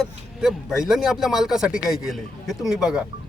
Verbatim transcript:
ते बैलांनी आपल्या मालकासाठी काय केले हे तुम्ही बघा.